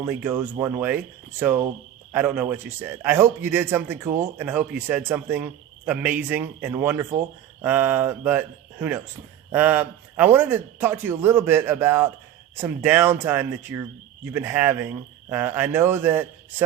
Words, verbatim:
only goes one way. So I don't know what you said. I hope you did something cool, and I hope you said something amazing and wonderful, uh, but who knows. Uh, I wanted to talk to you a little bit about some downtime that you're, you've been having. Uh, I know that some